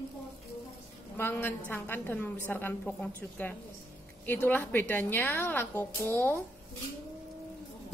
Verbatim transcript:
mengencangkan dan membesarkan bokong juga. Itulah bedanya lakoko